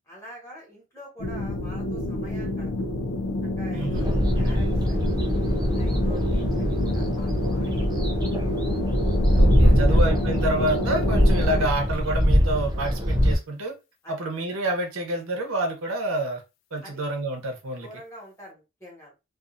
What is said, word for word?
అలాగా ఇంట్లో కూడా వాళ్ళతో సమయాన్ని గడపడం. చక్కగా ఎవరో క్యారమ్స్ అని, ఇలా ఇండోర్ గేమ్స్ అని కూడా వాళ్ళతో ఆడి ఓకే. చదువు అయిపోయిన తర్వాత కొంచెం ఇలాగ ఆటలు కూడా మీతో పార్టిసిపేట్ చేసుకుంటూ, అదే. అప్పుడు మీరు అవాయిడ్ చేయగలుగుతారు. వాళ్ళు కూడా కొంచెం అది దూరంగా ఉంటారు ఫోన్‌లకి. దూరంగా ఉంటారు ముఖ్యంగాను.